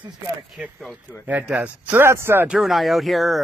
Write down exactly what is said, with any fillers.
This has got a kick though to it. It does. So that's uh, Drew and I out here.